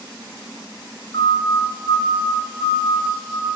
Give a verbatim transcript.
(no speech)